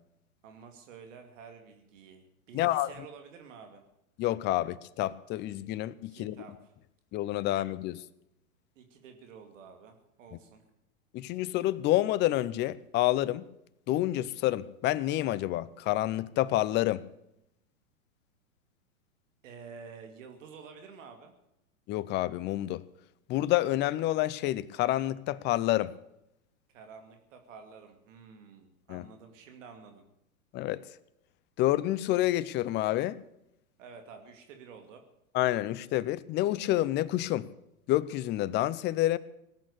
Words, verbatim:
Ama söyler her bilgiyi. Ne Bilgisayar abi? olabilir mi abi? Yok abi, kitapta üzgünüm. İkide Kitap. yoluna devam ediyorsun. İkide bir oldu abi. Olsun. Üçüncü soru: doğmadan önce ağlarım, doğunca susarım. Ben neyim acaba? Karanlıkta parlarım. Ee, yıldız olabilir mi abi? Yok abi, mumdu. Burada önemli olan şeydi, karanlıkta parlarım. Karanlıkta parlarım. Hmm, Hı. anladım. Şimdi anladım. Evet. Dördüncü soruya geçiyorum abi. Evet abi. Üçte bir oldu. Aynen, üçte bir. Ne uçağım ne kuşum. Gökyüzünde dans ederim.